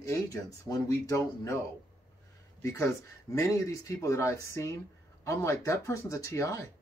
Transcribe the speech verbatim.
agents when we don't know. Because many of these people that I've seen, I'm like, that person's a T I.